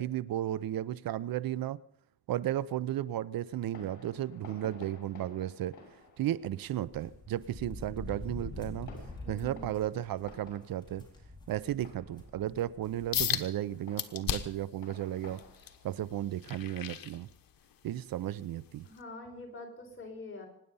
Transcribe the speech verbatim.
भी बोर हो रही है, कुछ काम कर रही है ना, और देखा फ़ोन तो जो बहुत देर से नहीं मिला तो उसे ढूंढ रख जाएगी फ़ोन पागल से। तो ये एडिक्शन होता है, जब किसी इंसान को ड्रग नहीं मिलता है ना तो इंसान पागल होता है, हर वक्त काम लग जाते हैं। वैसे ही देखना तू, अगर तेरा फ़ोन नहीं मिला तो घबरा जाएगी, लेकिन फ़ोन का चल गया फ़ोन का चला गया, कब से फ़ोन देखा नहीं मैंने अपना, ये चीज़ समझ नहीं आती। हाँ ये बात तो सही है यार।